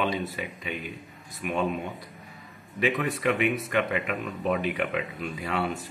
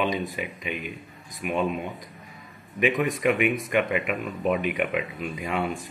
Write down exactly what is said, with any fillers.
Small insect है ये, small moth. देखो इसका विंग्स का पैटर्न और बॉडी का पैटर्न ध्यान से।